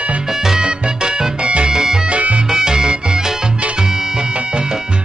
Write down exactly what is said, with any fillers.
(no speech)